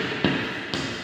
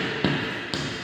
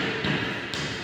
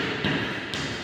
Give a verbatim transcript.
(no speech)